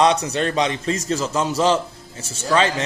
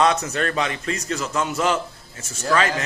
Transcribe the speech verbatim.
Since everybody, please give us a thumbs up and subscribe, yeah, man. man.